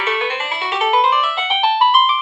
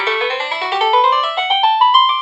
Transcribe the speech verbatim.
(no speech)